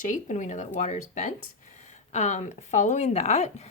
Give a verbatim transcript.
shape, and we know that water is bent. Um, following that,